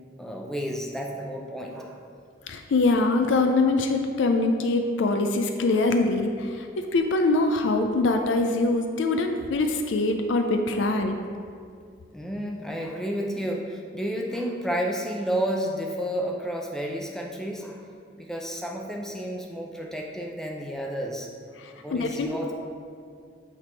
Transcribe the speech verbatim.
uh, ways. That's the whole point. Yeah, government should communicate policies clearly. If people know how data is used, they wouldn't feel scared or betrayed. Mm, I agree with you. Do you think privacy laws differ across various countries? Because some of them seems more protective than the others. What is your Definitely.